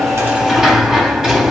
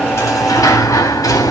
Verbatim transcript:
(no speech)